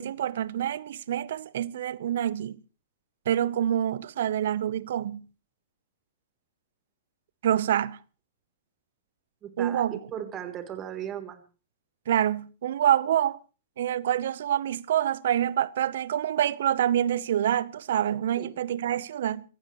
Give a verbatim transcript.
importante. Una de mis metas es tener una allí, pero como tú sabes, de la Rubicon, rosada. Un Está guagua. importante todavía más. Claro, un guagua en el cual yo suba mis cosas para irme, pa- pero tener como un vehículo también de ciudad, tú sabes, una Sí. jipetica de ciudad.